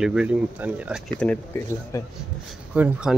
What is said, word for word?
Building पता नहीं यार कितने पे है। कोई खाने